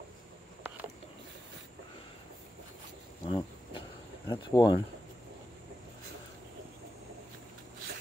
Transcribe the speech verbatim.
Well, that's one.